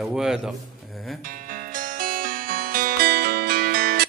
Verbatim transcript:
هو هذا.